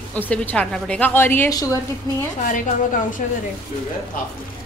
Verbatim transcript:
उससे भी छानना पड़ेगा। और ये शुगर कितनी है? सारे काम आकांक्षा करे।